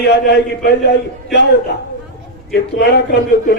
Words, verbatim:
आ जाएगी, फैल जाएगी, क्या होगा? ये तुम्हारा काम जो